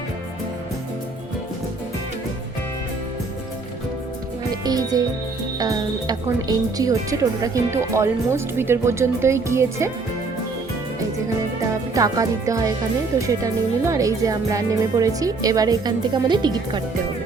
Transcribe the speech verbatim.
এই যে এখন এন্ট্রি হচ্ছে, টোটোটা কিন্তু অলমোস্ট ভিতর পর্যন্তই গিয়েছে। এই যেখানে একটা টাকা দিতে হয় এখানে, তো সেটা নিয়ে নিল। আর এই যে আমরা নেমে পড়েছি, এবারে এখান থেকে আমাদের টিকিট কাটতে হবে।